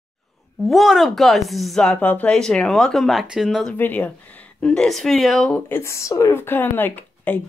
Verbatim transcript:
What up guys, this is iPal Plays here and welcome back to another video. In this video, it's sort of kind of like a